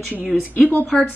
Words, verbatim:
to use equal parts